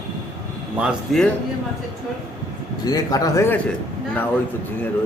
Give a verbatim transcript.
মাছ দিয়ে ঝিঙে কাটা হয়ে গেছে না? ওই তো ঝিঙে